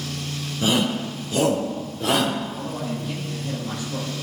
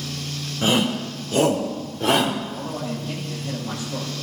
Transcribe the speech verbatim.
Although I am getting ahead of my story.